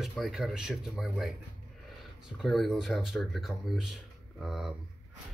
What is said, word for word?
just by kind of shifting my weight. So clearly those have started to come loose. Um,